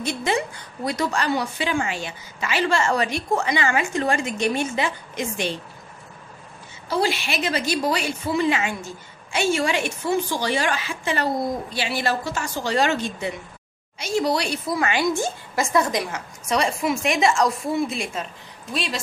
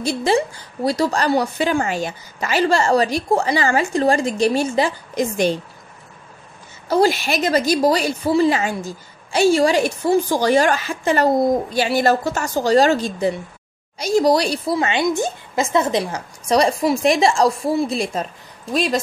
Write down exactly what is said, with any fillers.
جدا وتبقى موفره معايا. تعالوا بقى اوريكم انا عملت الورد الجميل ده ازاي. اول حاجه بجيب بواقي الفوم اللي عندي، اي ورقه فوم صغيره حتى لو يعني لو قطعه صغيره جدا، اي بواقي فوم عندي بستخدمها سواء فوم ساده او فوم جليتر، وبس